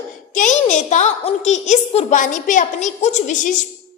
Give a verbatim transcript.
कई नेता उनकी इस कुर्बानी पे अपनी कुछ विशेष